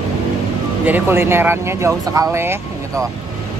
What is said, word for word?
Jadi kulinerannya jauh sekali gitu.